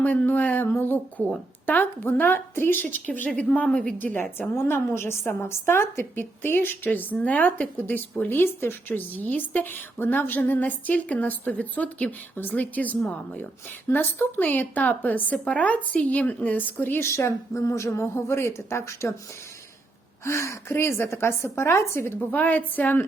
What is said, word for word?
мамине молоко. Так, вона трішечки вже від мами відділяється. Вона може сама встати, піти, щось зняти, кудись полізти, щось з'їсти. Вона вже не настільки на сто відсотків в злитті з мамою. Наступний етап сепарації, скоріше ми можемо говорити так, що криза, така сепарація відбувається